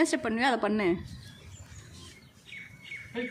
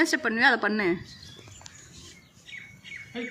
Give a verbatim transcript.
Step பண்ணுவியா அதை பண்ணு.